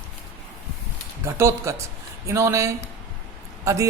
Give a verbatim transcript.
घटोत्कच, इन्होंने अधि